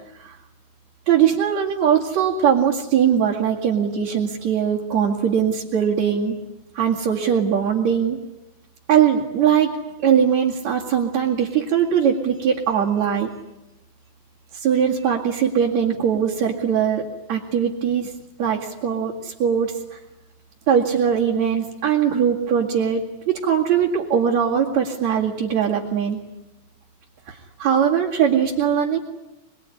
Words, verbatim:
Traditional learning also promotes teamwork like communication skill, confidence building, and social bonding. And like elements are sometimes difficult to replicate online. Students participate in co-curricular activities like sport, sports, cultural events, and group projects, which contribute to overall personality development. However, traditional learning